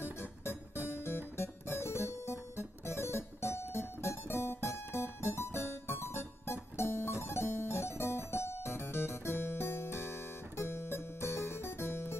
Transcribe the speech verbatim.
(no speech)